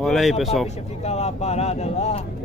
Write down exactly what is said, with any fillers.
Olha aí, pessoal. A bicha fica lá parada lá.